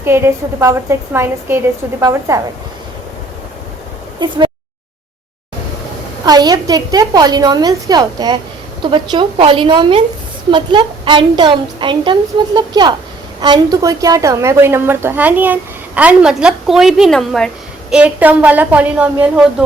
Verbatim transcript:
k raised to the power six minus k raised to the power seven. इसमें आइए अब देखते हैं पॉलिनोमियल्स क्या होता है। तो बच्चों पॉलिनोमियल्स मतलब एन टर्म्स, एन टर्म्स मतलब क्या, एन तो कोई क्या टर्म है, कोई नंबर तो है नहीं, एन एन मतलब कोई भी नंबर, एक टर्म वाला पॉलिनोमियल हो, दो